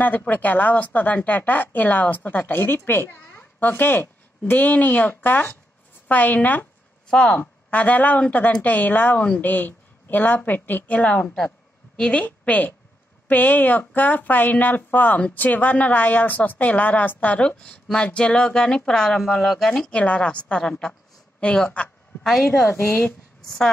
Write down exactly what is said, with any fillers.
అది ఇప్పుడు ఎలా వస్తుందంటే అట ఇలా వస్తుందట. ఇది పే. ఓకే, దీని యొక్క ఫైనల్ ఫామ్ అది ఎలా ఉంటుందంటే ఇలా ఉండి ఇలా పెట్టి ఇలా ఉంటుంది. ఇది పే. పే యొక్క ఫైనల్ ఫామ్ చివరన రాయాల్సి వస్తే ఇలా రాస్తారు, మధ్యలో కానీ ప్రారంభంలో కానీ ఇలా రాస్తారంట. ఇగో ఐదోది